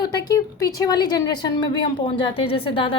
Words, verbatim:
होता है कि पीछे वाली जनरेशन में भी हम पहुंच जाते हैं, जैसे दादा